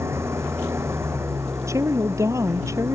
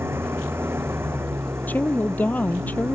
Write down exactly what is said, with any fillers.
Cherry will die. Cherry